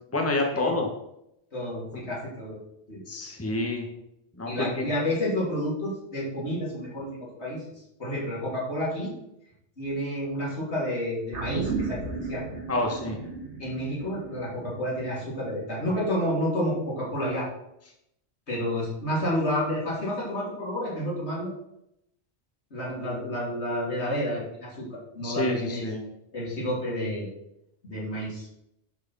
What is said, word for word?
Bueno, ya Eh, todo. todo, sí, casi todo. Sí. Sí, no, Y, la, y porque, a veces los productos de comida son mejores en otros países. Por ejemplo, la Coca-Cola aquí tiene un azúcar de, del maíz que es artificial. oh, sí. En México la Coca-Cola tiene azúcar vegetal. Nunca tomo, no tomo Coca-Cola ya, pero es más saludable. O sea, si vas a tomar tu Coca-Cola es mejor tomar la, la, la, la verdadera, la que tiene azúcar, no la que Sí, sí, tiene sí. el sirope de, del maíz.